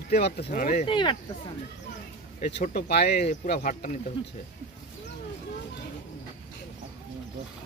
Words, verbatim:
উঠতে পারতেছে না রে, উঠতেই পারতেছে না, এই ছোট পায়ে পুরো ভারটা নিতে হচ্ছে।